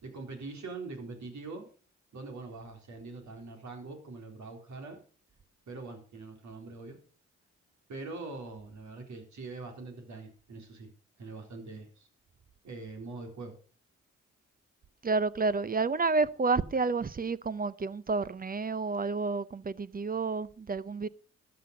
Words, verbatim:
de competition, de competitivo, donde bueno, vas ascendiendo también a rangos como en el Brawlhalla, pero bueno, tiene otro nombre obvio. Pero la verdad que sí, es bastante entretenido, en eso sí, tiene bastantes eh, modos de juego. Claro, claro. ¿Y alguna vez jugaste algo así como que un torneo o algo competitivo de algún vi-